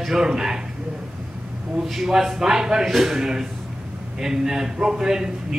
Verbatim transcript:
Jermack, who she was my parishioners in uh, Brooklyn, New York.